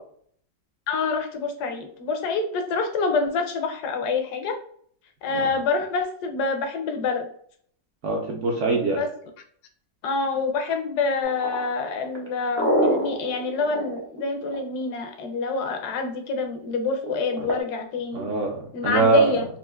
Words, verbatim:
اه رحت بورسعيد بورسعيد، بس رحت ما بنزلش بحر او اي حاجة. أه بروح بس ب- بحب البلد. اه تحب بورسعيد يعني. بس اه وبحب آه، ال- المي يعني اللي هو ال- زي ما تقول المينا، اللي هو اعدي كده لبور فؤاد وارجع تاني. اه انا المعدية.